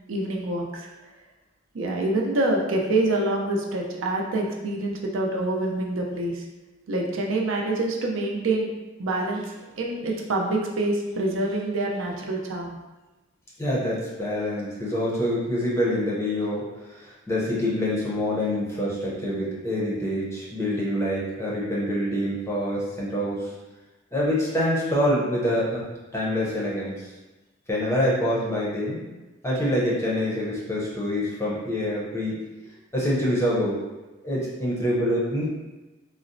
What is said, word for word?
evening walks. Yeah, even the cafes along the stretch add the experience without overwhelming the place. Like Chennai manages to maintain balance in its public space, preserving their natural charm. Yeah, that's balance is also visible in the way of the city blends modern infrastructure with heritage building like a ribbon building or center house, uh, which stands tall with a uh, timeless elegance. Whenever I pass by them, I feel like a Chennai is a whisper stories from every uh, centuries ago. It's incredible,